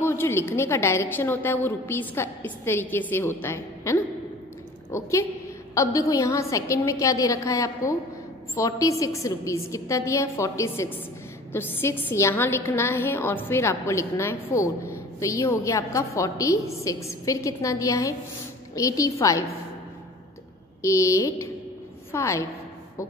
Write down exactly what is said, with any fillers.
वो जो लिखने का डायरेक्शन होता है वो रुपीस का इस तरीके से होता है, है ना। ओके, अब देखो यहाँ सेकंड में क्या दे रखा है आपको, फोर्टी सिक्स रुपीज। कितना दिया है, फोर्टी सिक्स। तो सिक्स यहाँ लिखना है और फिर आपको लिखना है फोर, तो ये हो गया आपका फोर्टी सिक्स। फिर कितना दिया है, eighty five, eight five. Okay,